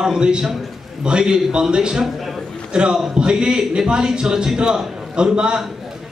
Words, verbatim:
हुँदैछन् भैरे बन्दैछ र भैरे नेपाली चलचित्रहरुमा